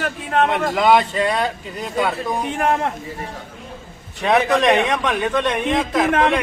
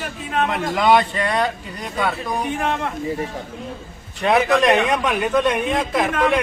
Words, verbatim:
ਮਹੱਲਾ ਸ਼ਹਿਰ ਕਿਸੇ ਘਰ ਤੋਂ ਸ਼ਹਿਰ ਤੋਂ ਲੈ ਆਈਆਂ, ਮਹੱਲੇ ਤੋਂ ਲੈ ਆਈਆਂ, ਘਰ ਤੋਂ ਲੈ